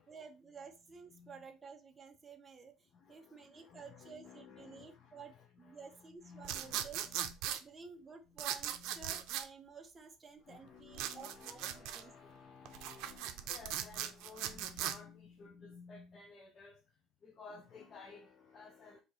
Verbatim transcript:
The blessings protectors, we can say, may, if many cultures it believe that blessings from elders bring good fortune and emotional strength and peace of mind, we can say. Yes, and it goes beyond. We should respect an elders because they guide us and